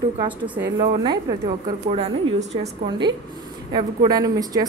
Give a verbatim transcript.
Two cost సేల్లో ఉన్నాయి. ప్రతి ఒక్కరు కూడాను యూజ్ చేసుకోండి, ఎవరు కూడాను మిస్ చేసుకోండి.